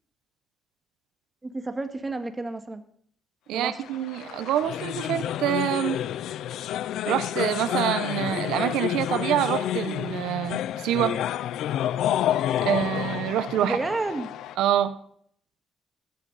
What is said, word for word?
أنتِ سافرتِ فين قبل كده مثلًا في يعني مصر؟ جوّه مصر سافرت آمم، رُحت مثلًا الأماكن اللي فيها طبيعة، رُحت ال سيوة. آآ، رُحت الواحات. بجد! آه.